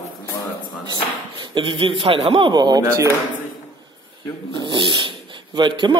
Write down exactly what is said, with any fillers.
hundertzwanzig. Ja, wie, wie fein haben wir überhaupt hundertzwanzig. Hier? Wie weit können wir?